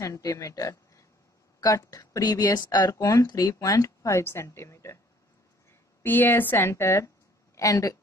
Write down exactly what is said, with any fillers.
centimeter. Cut previous arc on three point five centimeter. P A center and